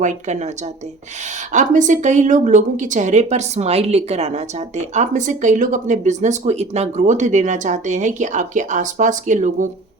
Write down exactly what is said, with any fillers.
Avoid करना चाहते हैं। आप में से कई लोग लोगों के चेहरे पर स्माइल लेकर आना चाहते हैं। आप में से कई लोग अपने बिजनेस को इतना ग्रोथ देना चाहते हैं कि आपके आसपास के लोगों